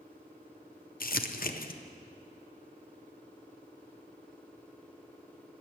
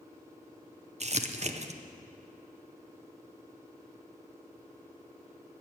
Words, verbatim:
(no speech)